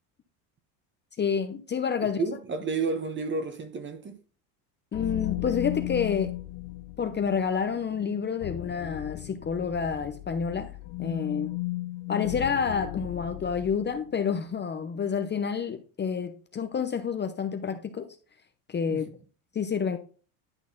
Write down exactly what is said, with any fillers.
Sí, sí, Vargas ¿Y Llosa. tú? ¿Has leído algún libro recientemente? Mm, pues fíjate que porque me regalaron un libro de una psicóloga española, eh, pareciera como autoayuda, pero pues al final eh, son consejos bastante prácticos que sí sirven.